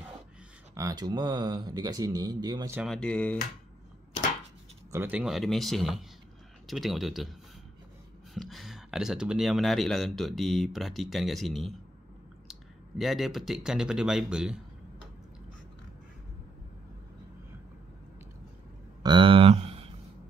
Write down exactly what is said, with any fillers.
ha, cuma dekat sini dia macam ada, kalau tengok ada mesej ni, cuba tengok betul-betul. Ada satu benda yang menarik lah untuk diperhatikan kat sini. Dia ada petikan daripada Bible. uh,